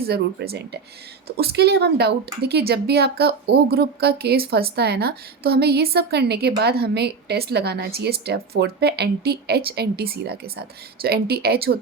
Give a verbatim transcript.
ज़रूर प्रेजेंट है। तो उसके लिए अब हम डाउट, देखिए जब भी आपका ओ ग्रुप का केस फंसता है ना, तो हमें ये सब करने के बाद हमें टेस्ट लगाना चाहिए स्टेप फोर्थ पे एंटी एच एंटी सीरा के साथ। जो एंटी एच होता